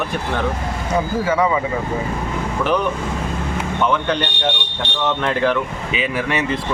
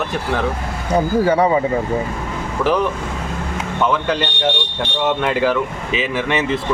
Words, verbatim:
చెప్తున్నారు జనాభా అంటున్నారు. ఇప్పుడు పవన్ కళ్యాణ్ గారు, చంద్రబాబు నాయుడు గారు ఏ నిర్ణయం తీసుకుంటారు?